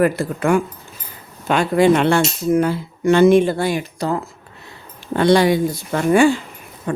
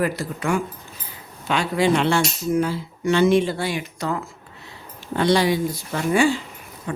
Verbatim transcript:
எடுத்துக்கிட்டோம். பார்க்கவே நல்லா இருந்துச்சு. நன்னியில் தான் எடுத்தோம். நல்லா இருந்துச்சு பாருங்கள்.